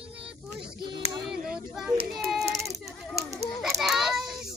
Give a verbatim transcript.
Polski lód wam nie.